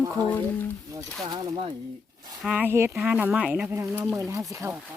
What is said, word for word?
คนหาเฮ็ดหาหน่อไม้นะพี่น้องเนาะมื้อนี้เฮาสิเข้า